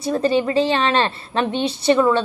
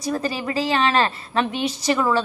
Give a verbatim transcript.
ജീവിതത്തിൽ എവിടെയാണ് നാം വീഴ്ചകളുള്ളത്?